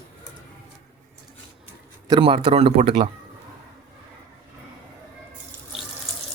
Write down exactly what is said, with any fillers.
திரும்ப அடுத்த ரவுண்டு போட்டுக்கலாம்.